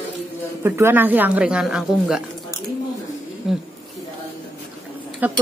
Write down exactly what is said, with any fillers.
Berdua nasi angkringan, aku enggak. Hmm.